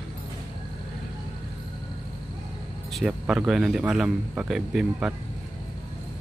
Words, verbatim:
Siap pargoy nanti malam pakai B empat.